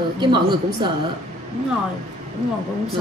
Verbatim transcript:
Cái mọi người cũng sợ. Đúng rồi, đúng rồi, cũng sợ.